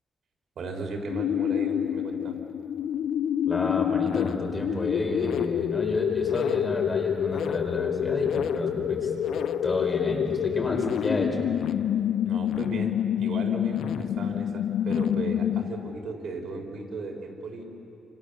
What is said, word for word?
Hola, socio, ¿qué más? ¿Cómo le ha ido? ¿Qué me cuenta? La manito, tanto tiempo, eh, eh, no, yo, yo estaba bien, la verdad, ya tengo unas tareas de la universidad y ya, pero pues todo bien, ¿eh? ¿Y usted qué más? ¿Qué ha hecho? No, pues bien, igual lo mismo, estaba en esas, pero pues hace poquito que tuve un poquito de tiempo libre